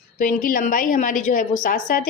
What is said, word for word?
तो इनकी लंबाई हमारी जो है वो साथ साथ है।